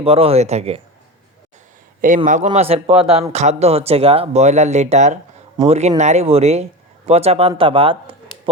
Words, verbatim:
বড় হয়ে থাকে। এই মাগুর মাছের প্রধান খাদ্য হচ্ছে গা ব্রয়লার লিটার, মুরগির নাড়ি বুড়ি, পচা পান্তা ভাত,